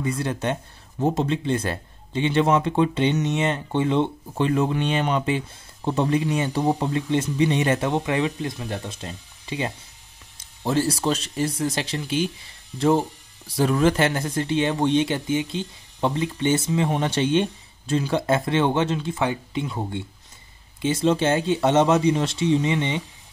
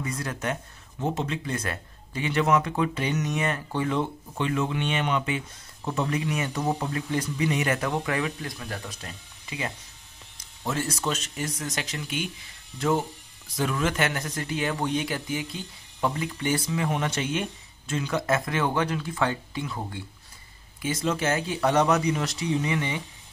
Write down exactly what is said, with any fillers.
Busy रहता है, वो पब्लिक प्लेस है। लेकिन जब वहाँ पे कोई ट्रेन नहीं है, कोई लोग कोई लोग नहीं है, वहाँ पे कोई पब्लिक नहीं है, तो वो पब्लिक प्लेस भी नहीं रहता, वो प्राइवेट प्लेस में जाता है उस टाइम, ठीक है। और इस क्वेश्चन इस सेक्शन की जो ज़रूरत है, नेसेसिटी है, वो ये कहती है कि पब्लिक प्लेस में होना चाहिए जो इनका एफरे होगा, जो इनकी फाइटिंग होगी। केस लॉ क्या है कि इलाहाबाद यूनिवर्सिटी यूनियन ने